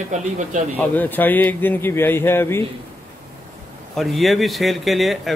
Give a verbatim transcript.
कल ही बच्चा दिया। अब अच्छा, ये एक दिन की ब्याई है अभी, और ये भी सेल के लिए